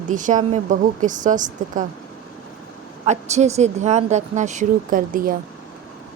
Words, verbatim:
दिशा में बहू के स्वास्थ्य का अच्छे से ध्यान रखना शुरू कर दिया।